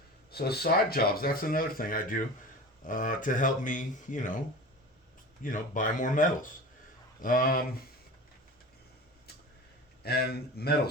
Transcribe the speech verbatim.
So side jobs, that's another thing I do uh, to help me, you know, you know, buy more metals. Um, and metals.